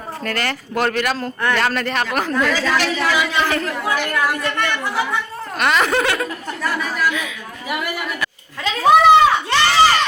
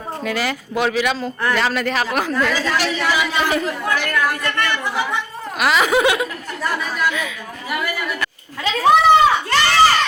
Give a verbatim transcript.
này nè bồi bị lắm mu làm này thì học không à